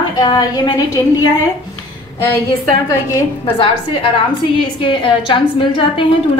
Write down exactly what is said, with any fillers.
ये मैंने टिन लिया है, ये इस तरह का, ये बाजार से आराम से ये इसके चंक्स मिल जाते हैं टूना